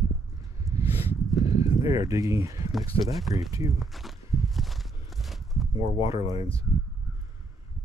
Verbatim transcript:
They are digging next to that grave too. More water lines.